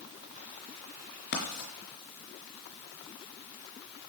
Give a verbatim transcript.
(no speech)